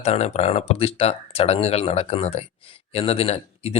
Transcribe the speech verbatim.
ാണ് പ്രാണപ്രതിഷ്ഠ ചടങ്ങുകൾ നടക്കുന്നത് എന്നതിനാൽ ഇതിന്